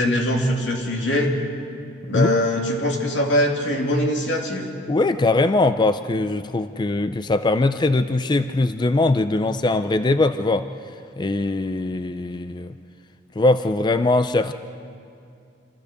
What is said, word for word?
les gens sur ce sujet. Ben, tu penses que ça va être une bonne initiative? Oui, carrément, parce que je trouve que, que ça permettrait de toucher plus de monde et de lancer un vrai débat, tu vois. Et tu vois, faut vraiment chercher